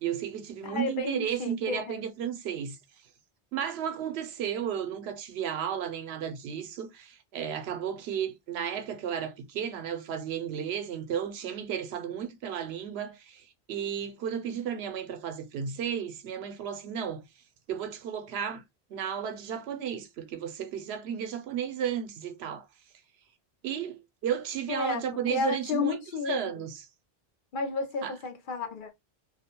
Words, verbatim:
E eu sempre tive Ah, muito é bem interesse em querer chique. aprender francês. Mas não aconteceu, eu nunca tive aula nem nada disso. É, acabou que na época que eu era pequena, né, eu fazia inglês, então tinha me interessado muito pela língua. E quando eu pedi para minha mãe para fazer francês, minha mãe falou assim: não, eu vou te colocar na aula de japonês, porque você precisa aprender japonês antes e tal. E eu tive aula É, de porque japonês ela durante tinha um muitos motivo. anos. Mas você Ah, consegue falar